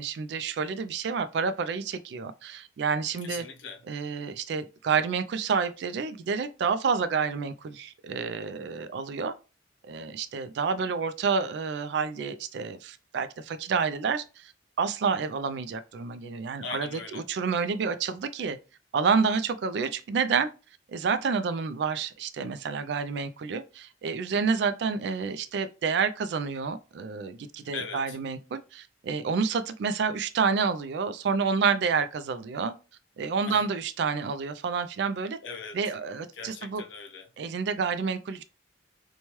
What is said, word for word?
Şimdi şöyle de bir şey var, para parayı çekiyor. Yani, şimdi, Kesinlikle. eee, işte, gayrimenkul sahipleri giderek daha fazla gayrimenkul, eee, alıyor. Eee, işte, daha böyle orta, eee, hâlli, işte, f belki de fakir aileler asla ev alamayacak duruma geliyor. Yani, Aynen aradaki öyle. uçurum öyle bir açıldı ki alan daha çok alıyor. Çünkü neden? E, zaten adamın var, işte, mesela gayrimenkulü. E, üzerine zaten, eee, işte, değer kazanıyor, eee, gitgide Evet. gayrimenkul. Eee, onu satıp mesela üç tane alıyor. Sonra onlar değer kazanıyor. Eee, Hı ondan hı. da üç tane alıyor falan filan böyle ve, eee, Evet, açıkçası gerçekten bu öyle. elinde gayrimenkulü